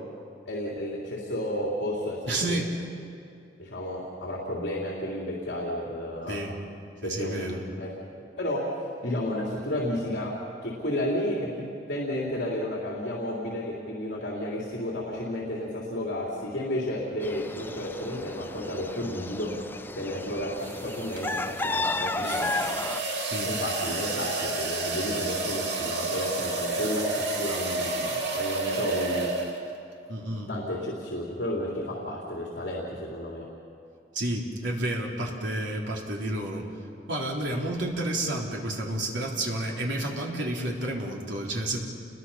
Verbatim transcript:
e l'eccesso post Sì. essere, diciamo, avrà problemi anche l'invecchiato Sì, per, sì, per sì, vero. Ecco. Però, diciamo, una struttura fisica che quella lì è più tendente ad avere una caviglia mobile, che quindi una caviglia che si ruota facilmente senza slogarsi, che invece deve comunque essere qualcosa di più rigido, che deve slogarsi facilmente. Sì. Infatti, non è tanto che devi Mm-mm. tante eccezioni, proprio perché fa parte del talento, secondo me. Sì, è vero, parte, parte di loro. Guarda Andrea, molto interessante questa considerazione e mi hai fatto anche riflettere molto, cioè se